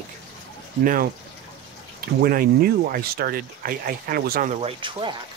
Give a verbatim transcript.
Now, when I knew I started, I, I kind of was on the right track,